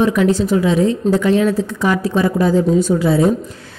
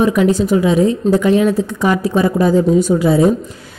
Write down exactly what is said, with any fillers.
ஒரு கண்டிஷன் சொல்கிறாரு, இந்த கல்யாணத்துக்கு கார்த்திக் வரக்கூடாது அப்படின்னு சொல்கிறாரு.